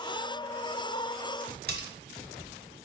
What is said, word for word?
(no speech)